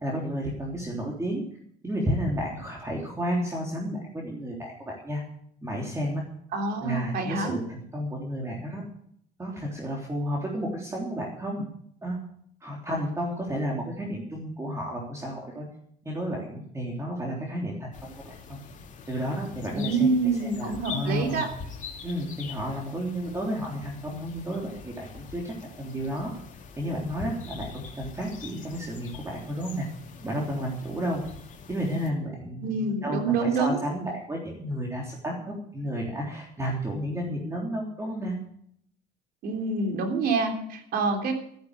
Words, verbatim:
là có những người thì cần cái sự nổi tiếng. Chính vì thế nên bạn phải khoan so sánh bạn với những người bạn của bạn nha. Mãi xem á Ồ, là vậy cái hả? sự thành công của những người bạn đó đó có thật sự là phù hợp với cái mục đích sống của bạn không? Ờ, họ thành công có thể là một cái khái niệm chung của họ và của xã hội thôi, nhưng đối với bạn thì nó có phải là cái khái niệm thành công của bạn không? Từ đó đó thì bạn có thể xem cái xem Ừm, là cũng hợp lý ờ, đó. ừm, thì họ là một cái nhưng đối với họ thì thành công thôi, nhưng đối với bạn thì bạn cũng chưa chắc chắn cần điều đó. Thì như bạn nói đó là bạn cũng cần phát triển trong cái sự nghiệp của bạn thôi, đúng không nè? Bạn đâu cần làm chủ đâu. Chính vì thế nên bạn Ừm, đâu đúng, cần phải đúng, so đúng. sánh bạn với những người đã start up, những người đã làm chủ những doanh nghiệp lớn đâu, đúng không nè? Ừm, đúng nha. Ờ, cái